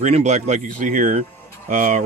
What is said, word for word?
green and black, like you see here. Uh,